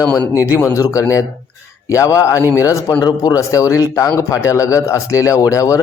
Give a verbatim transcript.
निधी मंजूर करण्यात यावा आणि मिरज पंढरपूर रस्त्यावरील टांग फाट्यालगत असलेल्या ओढ्यावर